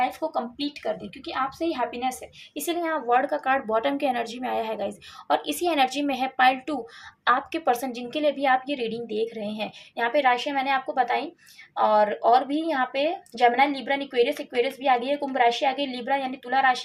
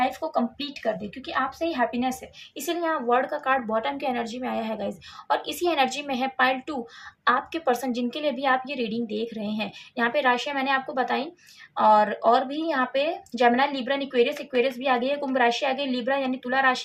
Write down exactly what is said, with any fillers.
Life को complete कर दे, क्योंकि आपसे ही हैप्पीनेस है। इसीलिए यहाँ वर्ड का कार्ड बॉटम के एनर्जी में आया है गाइज, और इसी एनर्जी में है पाइल टू आपके पर्सन जिनके लिए भी आप ये रीडिंग देख रहे हैं। यहाँ पे राशियाँ मैंने आपको बताई, और और भी यहाँ पे जेमिनी, लिब्रा, एक्वेरियस, एक्वेरियस भी आ गई है, कुंभ राशि आ गई, लिब्रा यानी तुला राशि